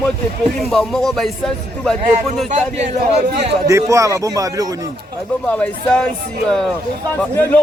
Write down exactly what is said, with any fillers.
Pelimba moko ba essence tout ba dépôt no stade dépôt ba bomba biloko nini ba bomba ba essence